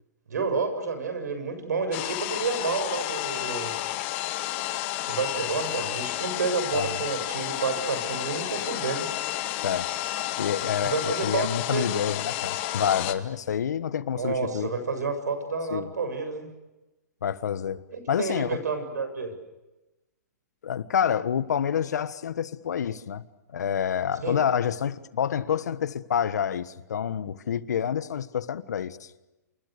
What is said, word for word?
De Europa já mesmo, ele é muito bom. Ele é tipo aquele Yamal lá do, do- do Barcelona, cara. A gente não pega a bola com com ele quatro para cima, ele não tem problema. Cara, ele Vai é, fazer ele é falta muito isso aí, viu? habilidoso, né, cara? Vai, vai. Isso aí não tem como Nossa, substituir. vai fazer uma falta danada do Sim, Palmeiras, hein? vai fazer. Quem que Mas tem assim, que eu- entrar no lugar dele? cara, o Palmeiras já se antecipou a isso, né? É, toda Sim. a gestão de futebol tentou se antecipar já a isso. Então, o Felipe Anderson eles trouxeram para isso.